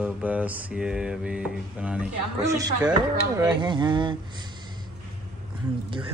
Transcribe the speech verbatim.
तो बस ये अभी बनाने की कोशिश कर रहे हैं।